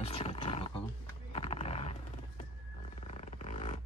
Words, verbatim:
Nasıl çıkartacağız bakalım.